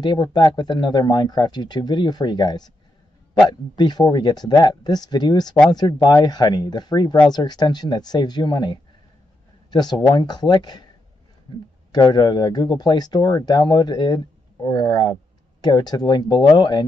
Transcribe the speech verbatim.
Today we're back with another Minecraft YouTube video for you guys. But before we get to that, this video is sponsored by Honey, the free browser extension that saves you money. Just one click, go to the Google Play Store, download it, or uh, go to the link below and